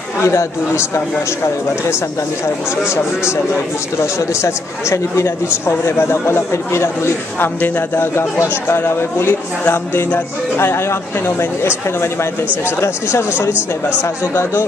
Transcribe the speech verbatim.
პირადულის გამოაშკარება დღეს ამ განვითარებულ სოციალური ქსელების დროს, როდესაც ჩვენი პირადი ცხოვრება და ყველაფერი პირადული ამდენადაა გამოაშკარავებული, რამდენად აი ამ ფენომენი ეს ფენომენი მაინტერესებს. დღესაც როდის ცნება საზოგადო